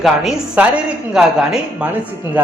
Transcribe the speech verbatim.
కానీ శారీరకంగా కానీ మానసికంగా